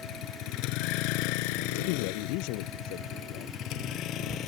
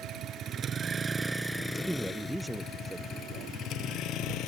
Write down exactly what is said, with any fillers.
Everywhere he easily could fit.